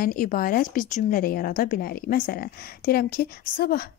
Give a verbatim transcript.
ibarət biz cümlə də yarada bilərik. Məsələn, deyirəm ki, sabah